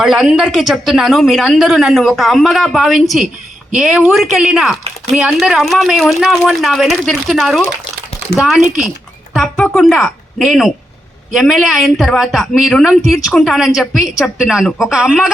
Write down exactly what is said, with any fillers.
వాళ్ళందరికీ చెప్తున్నాను, మీరందరూ నన్ను ఒక అమ్మగా భావించి ఏ ఊరికి వెళ్ళినా మీ అందరూ అమ్మ మేము ఉన్నాము అని నా వెనక తిరుగుతున్నారు. దానికి తప్పకుండా నేను ఎమ్మెల్యే అయిన తర్వాత మీ రుణం తీర్చుకుంటానని చెప్పి చెప్తున్నాను. ఒక అమ్మగా